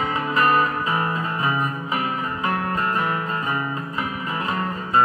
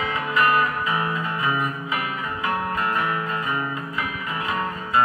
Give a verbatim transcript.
(no speech)